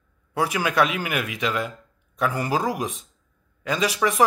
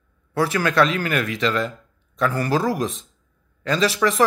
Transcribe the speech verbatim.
por që me kalimin e viteve kanë humbur rrugës. Ende shpresoj